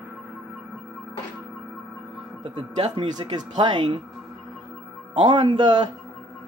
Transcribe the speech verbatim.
that the death music is playing on the